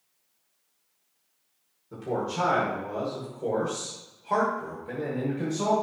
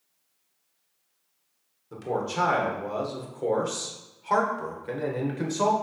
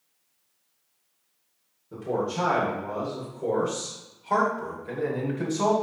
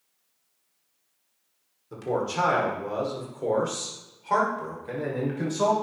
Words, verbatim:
The poor child was, of course, heartbroken and inconsolable.